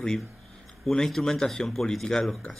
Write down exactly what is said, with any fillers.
una instrumentación política de los casos.